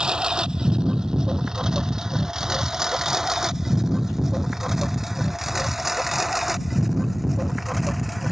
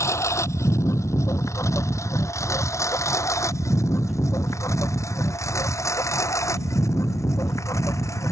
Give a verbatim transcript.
(no speech)